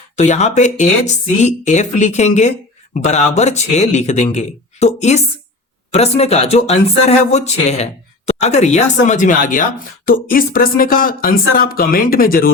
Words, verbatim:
तो यहां पे एच सी एफ लिखेंगे बराबर छह लिख देंगे। तो इस प्रश्न का जो आंसर है वो छह है। तो अगर यह समझ में आ गया तो इस प्रश्न का आंसर आप कमेंट में जरूर